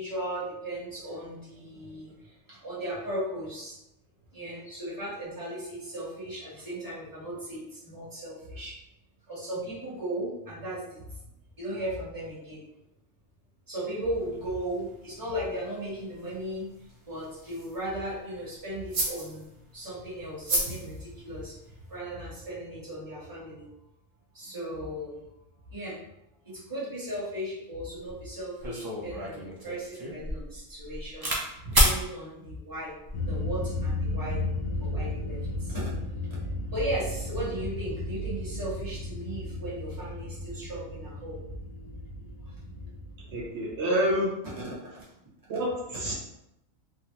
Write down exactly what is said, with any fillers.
individual, depends on the on their purpose. Yeah, so we can't entirely say it's selfish. At the same time, we cannot say it's not selfish. Because some people go and that's it. You don't hear from them again. Some people would go, it's not like they're not making the money, but they would rather, you know, spend it on something else, something ridiculous, rather than spending it on their family. So yeah, it could be selfish, but also not be selfish, Also depending on bragging the person, too. depending on the situation, depending on the why, the what and the why for why the benefits. But yes, what do you think? Do you think it's selfish to leave when your family is still struggling at home? Okay. Um, what